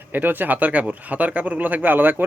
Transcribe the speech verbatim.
এটা হচ্ছে হাতার কাপড়, হাতার কাপড়গুলো থাকবে আলাদা করে।